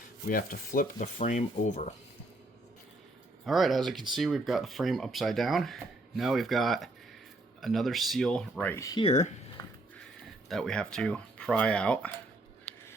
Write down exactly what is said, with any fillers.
we have to flip the frame over. Alright, as you can see, we've got the frame upside down. Now we've got another seal right here that we have to pry out.